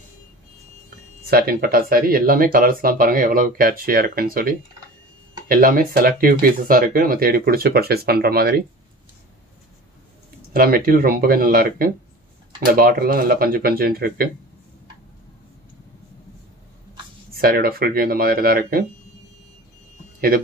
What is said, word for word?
சாட்டின் பட்டா sorry. எல்லாமே கலர்ஸ்லாம் பாருங்க எவ்வளவு கேட்சியா இருக்குன்னு சொல்லி. எல்லாமே செலக்டிவ் பீசஸா இருக்கு, நம்ம தேடி பிடிச்சி பர்ச்சேஸ் பண்ற மாதிரி. இதெல்லாம் மெட்டீரியல் ரொம்பவே நல்லா இருக்கு. இந்த பார்டர்லாம் நல்லா பஞ்சு பஞ்சுன்னு இருக்கு. சாரியோட ஃபுல் வியூ இந்த மாதிரி தான் இருக்கு. இது